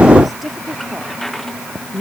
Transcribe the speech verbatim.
most difficult part.